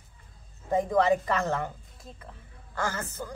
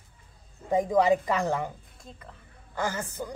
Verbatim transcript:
ताहि दुआरे कहलहुँ की कह अहाँ